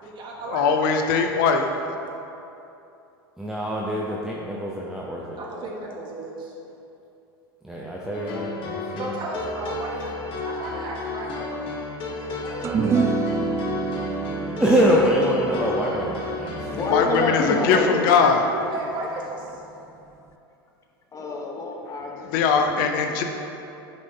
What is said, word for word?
Always date white. No, dude, the pink nipples are not worth it. Not the pink nipples, bitch. Yeah, I tell you what. Don't tell us about white. White women is a gift from God. They are, and, and